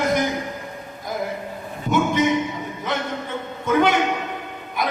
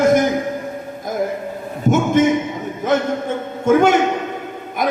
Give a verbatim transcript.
Vote দি আমি জয়যুক্ত কৰিব লাগিব।